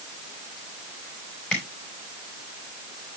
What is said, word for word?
(no speech)